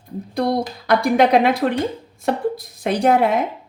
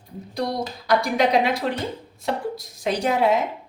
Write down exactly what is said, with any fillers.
तो आप चिंता करना छोड़िए, सब कुछ सही जा रहा है।